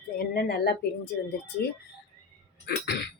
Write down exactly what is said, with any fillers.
எண்ணெய் நல்லா பிரிஞ்சு வந்துருச்சு.